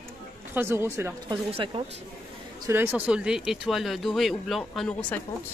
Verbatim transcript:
trois euros ceux-là, trois euros cinquante. Ceux-là ils sont soldés, étoile dorée ou blanc, un euro cinquante.